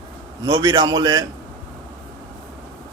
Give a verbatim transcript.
নবীর আমলে